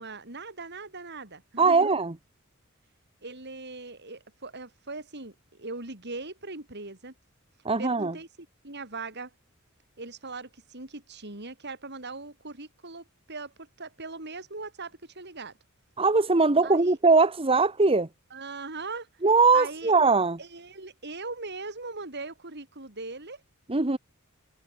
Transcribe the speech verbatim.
nada, nada, nada. Ah, é? Ele foi, foi assim, eu liguei para a empresa, uhum. perguntei se tinha vaga, eles falaram que sim, que tinha, que era para mandar o currículo pelo, por, pelo mesmo WhatsApp que eu tinha ligado. Ah, você mandou o currículo pelo WhatsApp? Aham. Nossa! Aí, ele, eu mesmo mandei o currículo dele. Uhum.